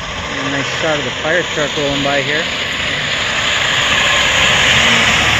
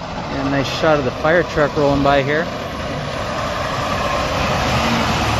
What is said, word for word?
And a nice shot of the fire truck rolling by here.